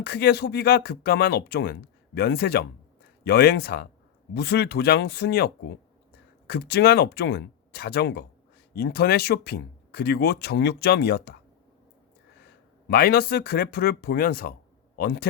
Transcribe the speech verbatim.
크게 소비가 급감한 업종은 면세점, 여행사, 무술 도장 순이었고 급증한 업종은 자전거, 인터넷 쇼핑, 그리고 정육점이었다. 마이너스 그래프를 보면서 언택트